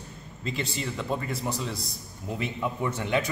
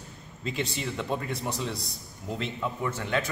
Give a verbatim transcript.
we can see that the popliteus muscle is moving upwards and laterally.